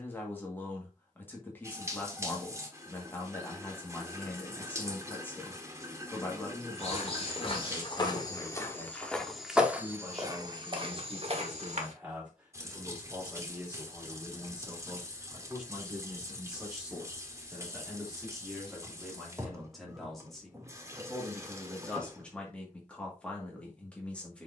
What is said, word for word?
As I was alone, I took the piece of black marble, and I found that I had in my hand an excellent whetstone, for by rubbing the bar with the stone to the corner of the edge, so through my shadow from those people that stood my path, and from those false ideas so hard to rid oneself of, I forced my business in such sort that at the end of six years I could lay my hand on ten thousand sequins. I told him because of the dust which might make me cough violently and give me some fear.